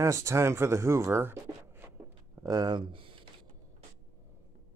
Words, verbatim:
Now it's time for the Hoover. Um,